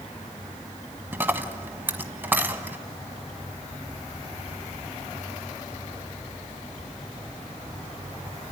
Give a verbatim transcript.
(no speech)